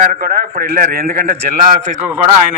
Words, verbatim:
గారు కూడా ఇప్పుడు వెళ్ళారు, ఎందుకంటే జిల్లా ఆఫీస్ కూడా ఆయన